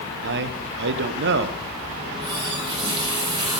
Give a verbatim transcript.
I, I don't know.